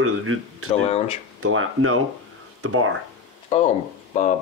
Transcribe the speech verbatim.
To the, to the lounge? The lounge. No, the bar. Oh, uh,